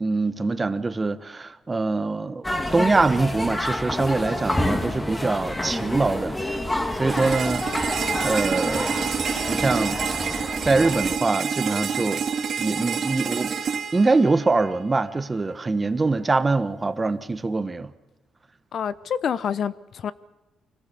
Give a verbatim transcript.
嗯，怎么讲呢？就是，呃，东亚民族嘛，其实相对来讲的话都是比较勤劳的，所以说呢，呃，你像在日本的话，基本上就也你你我应该有所耳闻吧，就是很严重的加班文化，不知道你听说过没有？哦，这个好像从来。